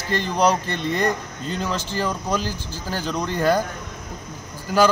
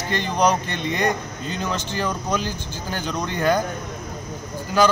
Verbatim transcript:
के युवाओं के लिए यूनिवर्सिटी और कॉलेज जितने ज़रूरी है जितना